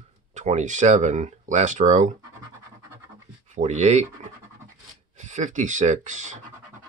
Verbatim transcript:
twenty-seven, last row, forty-eight, fifty-six,